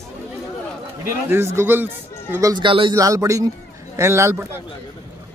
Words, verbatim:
This is Google's Google's Gala is lal pudding and lal pudding.